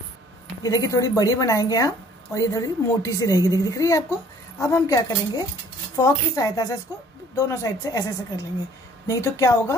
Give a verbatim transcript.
ये देखिए थोड़ी बड़ी बनाएंगे हम और ये थोड़ी मोटी सी रहेगी, दिख रही है आपको। अब हम क्या करेंगे, फॉर्क की सहायता से इसको दोनों साइड से ऐसे ऐसे कर लेंगे, नहीं तो क्या होगा